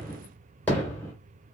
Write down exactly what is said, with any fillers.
(no speech)